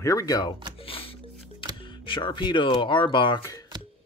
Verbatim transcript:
Here we go. Sharpedo, Arbok,